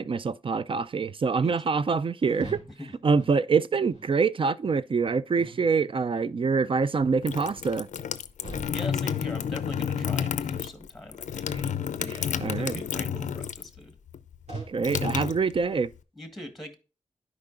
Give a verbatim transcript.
myself a pot of coffee, so I'm gonna hop off of here. Um, but it's been great talking with you. I appreciate uh, your advice on making pasta. Yeah, same here. I'm definitely gonna try it sometime. I think. Yeah, all right. Great breakfast food. Great. Have a great day. You too. Take